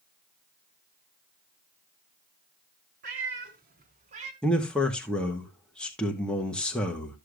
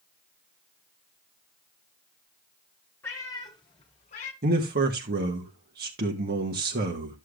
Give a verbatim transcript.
In the first row stood Monceau,